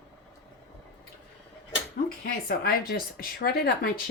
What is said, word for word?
Okay, so I've just shredded up my